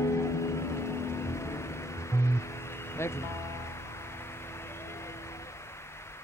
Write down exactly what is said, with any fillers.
Thank you.